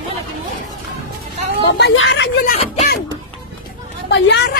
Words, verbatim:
Babayaran nyo lahat yan! Bayaran!